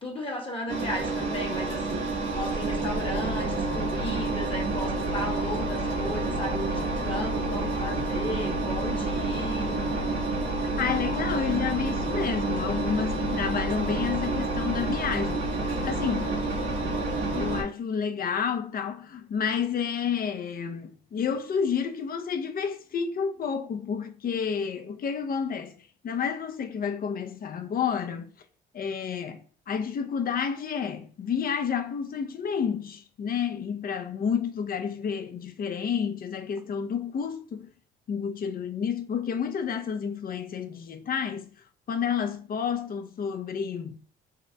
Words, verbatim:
tudo relacionado a viagem também, mas assim, mostra em restaurantes, comidas, aí mostra o valor das coisas, sabe? O que campo, como fazer, onde ir. Ah, legal, eu já vi isso mesmo. Algumas trabalham bem essa questão da viagem. Assim, eu acho legal e tal, mas é, eu sugiro que você diversifique um pouco, porque o que que acontece? Ainda mais você que vai começar agora, é, a dificuldade é viajar constantemente, né? Ir para muitos lugares diver- diferentes, a questão do custo embutido nisso, porque muitas dessas influências digitais, quando elas postam sobre